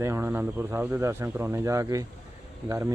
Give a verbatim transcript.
ਹੁਣ ਅਨੰਦपुਰ ਸਾਹਿਬ ਦੇ ਦਰਸ਼ਨ ਕਰਾਉਣੇ ਜਾ ਕੇ। ਗਰਮੀ